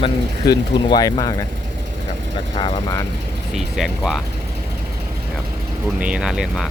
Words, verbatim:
มันคืนทุนไวมากนะนะครับราคาประมาณสี่แสนกว่านะครับรุ่นนี้น่าเล่นมาก